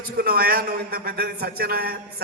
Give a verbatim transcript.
నువ్వు ఇంత పెద్దది సత్యనారాయణ